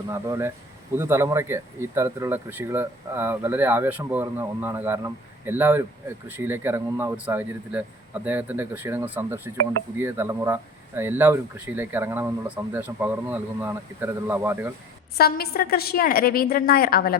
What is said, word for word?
അതുപോലെ പുതുതലമുറയ്ക്ക് ഈ തരത്തിലുള്ള കൃഷികൾ വളരെ ആവേശം പകരുന്ന ഒന്നാണ്. കാരണം എല്ലാവരും കൃഷിയിലേക്ക് ഇറങ്ങുന്ന ഒരു സാഹചര്യത്തിൽ അദ്ദേഹത്തിൻ്റെ കൃഷിയിടങ്ങൾ സന്ദർശിച്ചുകൊണ്ട് പുതിയ തലമുറ എല്ലാവരും കൃഷിയിലേക്ക് ഇറങ്ങണമെന്നുള്ള സന്ദേശം പകർന്നു നൽകുന്നതാണ് ഇത്തരത്തിലുള്ള അവാർഡുകൾ. സമ്മിശ്ര കൃഷിയാണ് രവീന്ദ്രൻ നായർ അവലംബിച്ചത്.